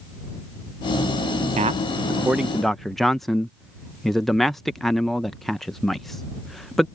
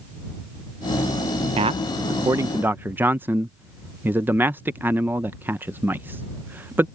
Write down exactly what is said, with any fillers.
Cat, according to Doctor Johnson, is a domestic animal that catches mice. But